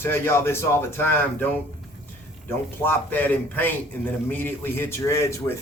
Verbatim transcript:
tell y'all this all the time. Don't don't plop that in paint and then immediately hit your edge with